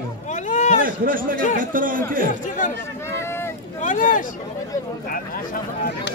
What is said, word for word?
Ha, kurashmagan kattaroq aka. Olish.